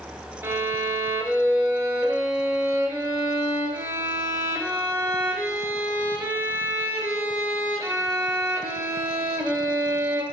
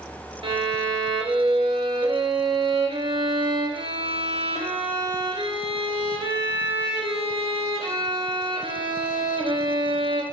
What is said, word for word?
(no speech)